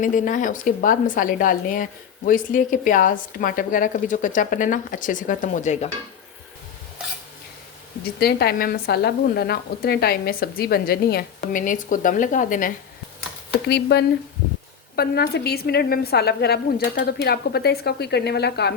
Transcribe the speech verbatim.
देना है। उसके बाद मसाले डालने हैं, वो इसलिए कि प्याज टमाटर वगैरह का भी जो कच्चापन है ना अच्छे से ख़त्म हो जाएगा। जितने टाइम में मसाला भून रहा ना उतने टाइम में सब्ज़ी बन जानी है और मैंने इसको दम लगा देना है। तकरीबन पंद्रह से बीस मिनट में मसाला वगैरह भून जाता है तो फिर आपको पता है इसका कोई करने वाला काम